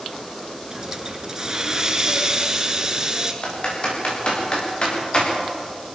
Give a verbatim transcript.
(no speech)